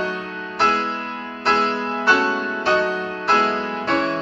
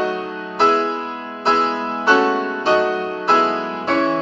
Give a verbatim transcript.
(no speech)